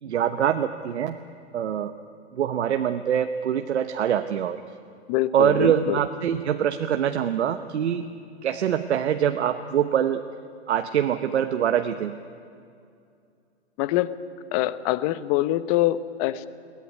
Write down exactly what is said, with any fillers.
यादगार लगती हैं अ, वो हमारे मन पे पूरी तरह छा जाती हैं और बिल्कुल, और मैं बिल्कुल। आपसे यह प्रश्न करना चाहूँगा कि कैसे लगता है जब आप वो पल आज के मौके पर दोबारा जीते? मतलब अ, अगर बोलूँ तो ऐस